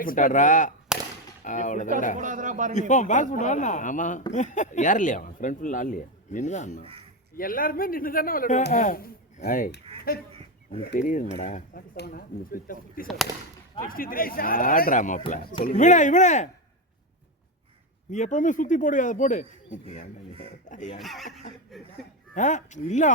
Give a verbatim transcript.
விட்டாடுறா அவ்வளோதான்டா. ஆமாம், யார் இல்லையா அவன் ஃப்ரெண்ட் ஃபுல் ஆள் இல்லையா? நின்று தான் அண்ணா எல்லாருமே நின்று தானே விளையாடுவாங்க. ஏய் உனக்கு தெரியுதுங்கடா ஆடுறா மாப்பிள்ள சொல்லு. இவனே இவனே நீ எப்பவுமே சுற்றி போடு, அதை போடு. இல்லை